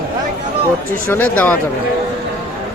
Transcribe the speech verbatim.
পঁচিশ হলে দেওয়া যাবে।